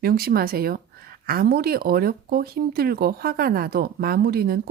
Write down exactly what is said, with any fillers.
명심하세요. 아무리 어렵고 힘들고 화가 나도 마무리는 꼭